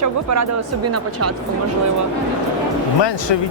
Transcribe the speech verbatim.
Що б ви порадили собі на початку, можливо? Менше